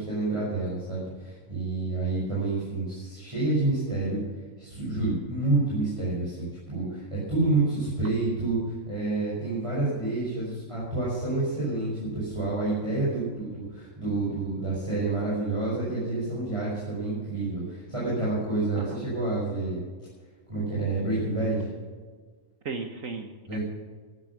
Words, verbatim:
sem lembrar dela, sabe? E aí também, enfim, cheia de mistério, su- juro, muito mistério, assim, tipo, é tudo muito suspeito, é, tem várias deixas, a atuação excelente do pessoal, a ideia do, do, do, do- do- da série é maravilhosa e a direção de arte também é incrível. Sabe aquela coisa, você chegou a ver, como é que é, Breaking Bad? Sim, sim.